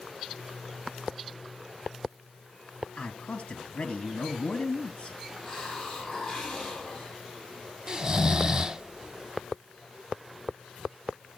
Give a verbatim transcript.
I've crossed it already, you know, more than once.